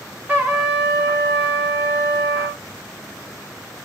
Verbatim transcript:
(no speech)